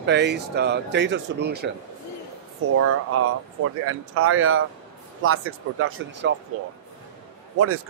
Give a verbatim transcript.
based uh, data solution for, uh, for the entire plastics production shop floor. What is